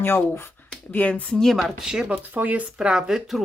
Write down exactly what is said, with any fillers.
aniołów, więc nie martw się, bo twoje sprawy trudne.